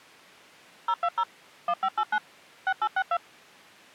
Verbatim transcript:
(no speech)